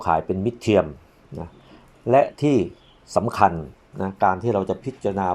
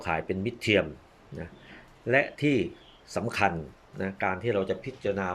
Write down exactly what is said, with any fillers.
ขายเป็นมิตรเทียมนะและที่สำคัญนะการที่เราจะพิจารณา